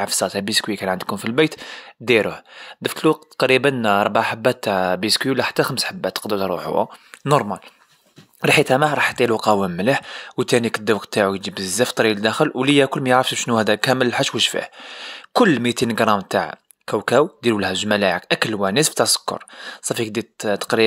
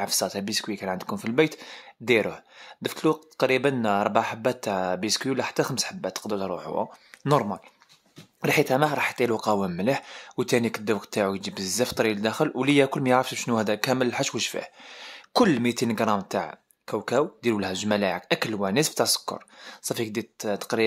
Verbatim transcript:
عفسة بسكوي كان عندكم في البيت ديروه. ضفت له تقريبا أربع حبات تاع بسكوي ولا حتى خمس حبات تقدروا تروحوا نورمال. ريحتها ما راح ديروا قوام مليح، وتاني الذوق تاعو يجي بزاف طري لداخل، واللي ياكل ما يعرفش شنو هذا كامل الحش واش فيه. كل مئتين غرام تاع كاوكاو ديروا لها جوج ملاعق اكل ونصف تاع سكر، صافي كديت تقريبا